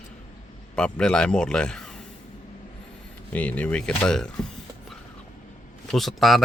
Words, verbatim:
ปรับได้หลายโหมดเลยนี่ Navigator ทูสตาร์